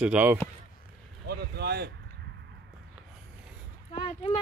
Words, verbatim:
Steht auf. Oder drei. Warte mal.